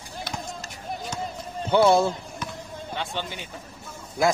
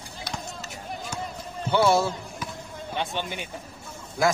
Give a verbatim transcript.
Paul. Last one minute.